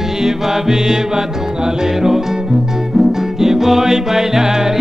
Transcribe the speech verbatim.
Viva, viva, tungalero, que voy a bailar.